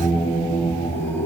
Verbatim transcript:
(no speech)